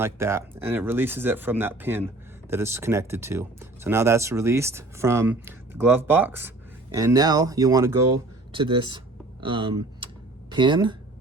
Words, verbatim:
like that, and it releases it from that pin that it's connected to. So now that's released from the glove box, and now you want to go to this um, pin